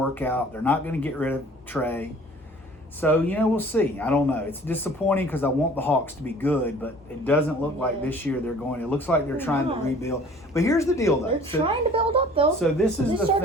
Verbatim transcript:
work out. They're not going to get rid of Trey. So, you know, we'll see. I don't know. It's disappointing because I want the Hawks to be good, but it doesn't look yeah. like this year they're going. It looks like they're, they're trying not. to rebuild. But here's the deal, though. They're so, trying to build up, though. So this is they the